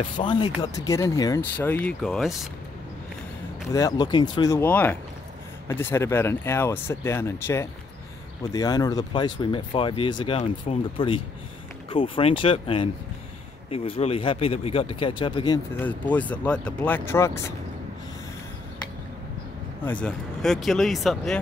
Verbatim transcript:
I finally got to get in here and show you guys without looking through the wire. I just had about an hour sit down and chat with the owner of the place. We met five years ago and formed a pretty cool friendship, and he was really happy that we got to catch up again. For those boys that like the black trucks, there's a Hercules up there.